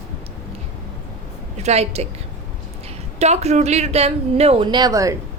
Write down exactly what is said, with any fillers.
Right tick. Talk rudely to them? No, never.